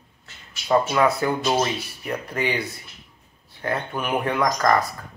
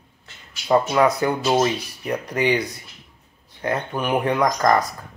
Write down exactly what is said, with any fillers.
Só que nasceu dois, dia treze, certo? Um morreu na casca.